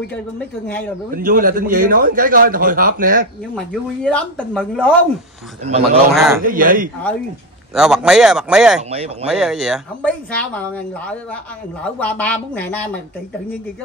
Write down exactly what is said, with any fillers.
Chơi con mấy cưng hay là tin vui là tin gì nói cái coi hồi hộp nè. Nhưng mà vui lắm, tin mừng luôn. Tin mừng luôn ha. Cái gì? Ừ. Đâu bật mí ơi, bật mí ơi. Bật mí, bật mí cái gì vậy? Không biết sao mà lợi lợi qua ba bốn ngày nay mà tự tự nhiên gì